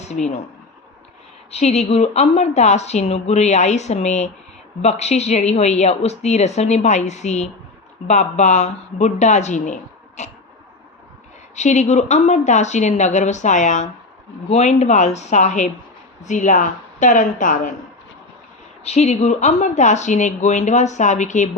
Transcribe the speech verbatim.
ਈਸਵੀ ਨੂੰ ਸ਼੍ਰੀ ਗੁਰੂ ਅਮਰਦਾਸ ਜੀ ਨੂੰ ਗੁਰਿਆਈ ਸਮੇਂ ਬਖਸ਼ਿਸ਼ ਜਿਹੜੀ ਹੋਈ ਆ ਉਸ ਦੀ ਰਸਮ ਨਿਭਾਈ ਸੀ ਬਾਬਾ ਬੁੱਢਾ ਜੀ ਨੇ। ਸ਼੍ਰੀ ਗੁਰੂ ਅਮਰਦਾਸ ਜੀ ਨੇ ਨਗਰ ਵਸਾਇਆ ਗੋਇੰਦਵਾਲ ਸਾਹਿਬ, ਜ਼ਿਲ੍ਹਾ ਤਰਨ ਤਾਰਨ। ਸ਼੍ਰੀ ਗੁਰੂ ਅਮਰਦਾਸ ਜੀ ਨੇ ਗੋਇੰਦਵਾਲ ਸਾਹਿਬ ਵਿਖੇ